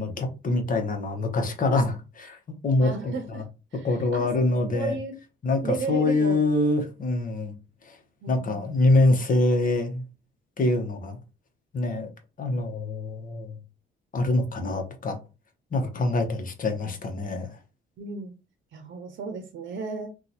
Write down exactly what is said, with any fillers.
キャップみたいなのは昔から思ってたところはあるあ、ので、そういうなんかレベルそういでも。う、うん、なんか二面性っていうのがね、あのーあるのかなとか、なんか考えたりしちゃいましたね。うん。いや、ほんそうですね。